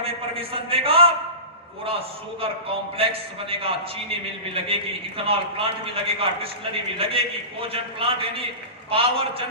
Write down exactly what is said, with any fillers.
permission देगा, पूरा sugar complex बनेगा, चीनी मिल भी लगेगी, इथेनॉल प्लांट भी लगेगा, डिस्टिलरी भी लगेगी, कोजन प्लांट यानी पावर